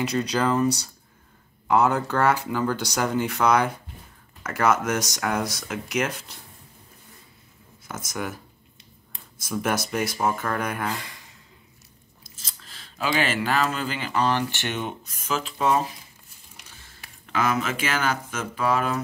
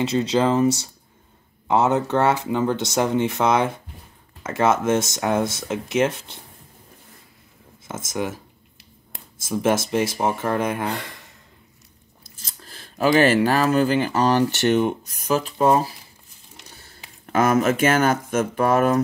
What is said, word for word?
Andrew Jones autograph, numbered to seventy-five. I got this as a gift. So that's a that's the best baseball card I have. Okay, now moving on to football. Um, again, at the bottom,